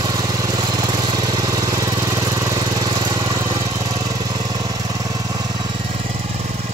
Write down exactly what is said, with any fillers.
(no speech)